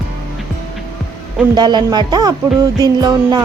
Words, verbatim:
ఉండాలన్నమాట. అప్పుడు దీనిలో ఉన్న